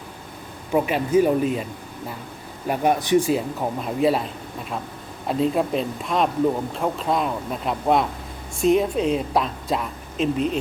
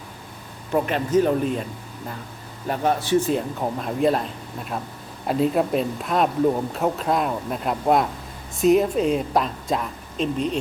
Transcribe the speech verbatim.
โปรแกรมที่เราเรียนนะแล้วก็ชื่อเสียงของมหาวิทยาลัยนะครับอันนี้ก็เป็นภาพรวมคร่าวๆนะครับว่า ซี เอฟ เอ ต่างจาก เอ็ม บี เอ